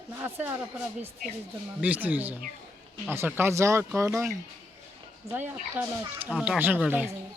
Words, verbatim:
না আছে আর প্রায় বিশ ত্রিশ জন বিশ ত্রিশ জন আচ্ছা কাজ যাওয়া কয়টা যাই আটটা নয়টা আটটা আসে কয়টা